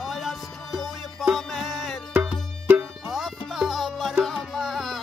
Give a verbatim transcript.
(no speech)